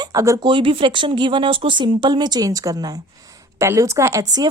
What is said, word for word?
अगर कोई भी फ्रैक्शन गिवन है उसको सिंपल में चेंज करना है। पहले उसका एच सी एफ